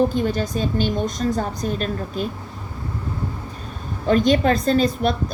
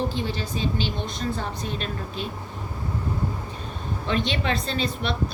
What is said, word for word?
की वजह से अपने इमोशंस आपसे हिडन रखे और ये पर्सन इस वक्त